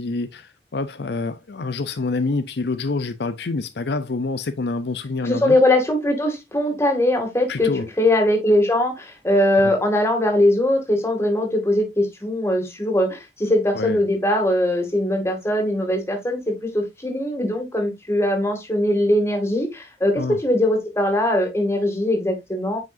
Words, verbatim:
puis hop, heu, un jour c'est mon ami et puis l'autre jour je lui parle plus, mais c'est pas grave, au moins on sait qu'on a un bon souvenir Ce l'un de sont des l'autre. relations plutôt spontanées, en fait, que tu Plutôt. crées avec les gens, heu, Ouais. en allant vers les autres et sans vraiment te poser de questions, heu, sur, heu, si cette personne au Ouais. départ, heu, c'est une bonne personne, une mauvaise personne. C'est plus au feeling donc comme tu as mentionné l'énergie. Heu, qu'est-ce que Mmh. tu veux dire aussi par là, heu, énergie exactement?